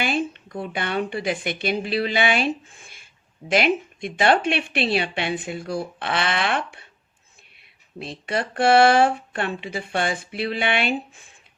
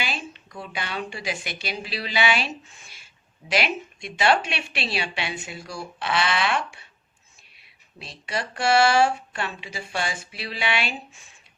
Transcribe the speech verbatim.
line, go down to the second blue line. Then without lifting your pencil, go up, make a curve, come to the first blue line.